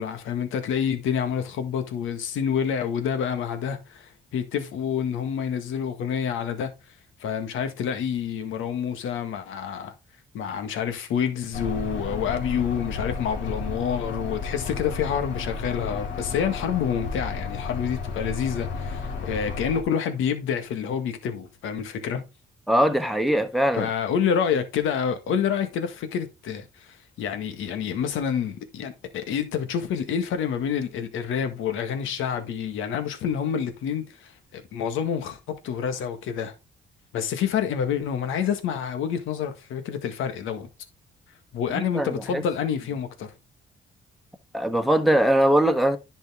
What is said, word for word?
لا، فاهم انت، تلاقي الدنيا عماله تخبط والسين ولع، وده بقى مع ده بيتفقوا ان هم ينزلوا اغنيه على ده. فمش عارف، تلاقي مروان موسى مع مع مش عارف ويجز و- وابيو، مش عارف مع ابو الانوار، وتحس كده في حرب شغاله. بس هي الحرب ممتعه يعني، الحرب دي بتبقى لذيذه. آه، كأنه كل واحد بيبدع في اللي هو بيكتبه، فاهم الفكره. اه دي حقيقة فعلا. فقول لي رأيك كده، قول لي رأيك كده في فكرة. يعني يعني مثلا، يعني إيه انت بتشوف ال- ايه الفرق ما بين ال ال الراب والاغاني الشعبي؟ يعني انا بشوف ان هما الاتنين معظمهم خبط ورزع وكده، بس في فرق ما بينهم. انا عايز اسمع وجهة نظرك في فكرة الفرق دوت، بص واني انا انت بتفضل بحس، انهي فيهم اكتر؟ بفضل، انا بقول لك